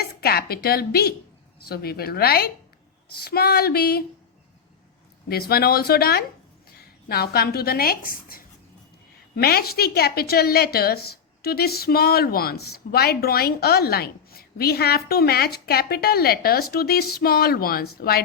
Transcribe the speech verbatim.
is capital B. So we will write small b. This one also done. Now come to the next. Match the capital letters to the small ones by drawing a line. We have to match capital letters to the small ones. Why